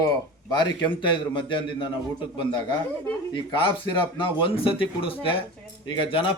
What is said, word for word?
ಭಾರಿ ಕೆಮ್ತಾ ಇದ್ರು ಮಧ್ಯಾಹ್ನದಿಂದ ನಾವು ಊಟಕ್ಕೆ ಬಂದಾಗ. ಈ ಕಾಫ್ ಸಿರಪ್ನ ಒಂದ್ಸತಿ ಕುಡಿಸ್ದೆ, ಈಗ ಜನ